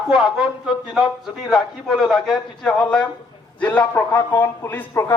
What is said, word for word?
আগন্তুক দিনত যদি ৰাখিবলৈ লাগে তেতিয়াহ'লে জিলা প্ৰশাসন পুলিচ প্ৰশাসন